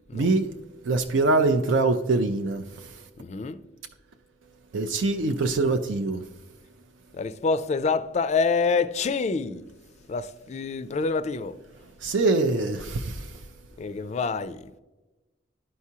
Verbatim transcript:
B, la spirale intrauterina. Mm-hmm. E C, il preservativo. La risposta esatta è C, la, il preservativo. Sì. E che vai.